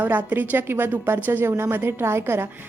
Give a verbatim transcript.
रात्रीच्या किंवा दुपारच्या जेवणामध्ये ट्राय करा